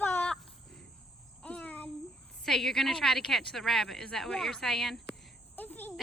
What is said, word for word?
And so you're going to try to catch the rabbit. Is that what yeah. you're saying? If he